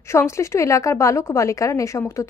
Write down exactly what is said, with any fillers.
সংশ্লিষ্ট এলাকার বালক ও বালিকারা নেশামুক্ত